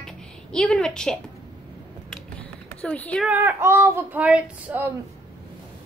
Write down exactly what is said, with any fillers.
even with chip. So here are all the parts. Um,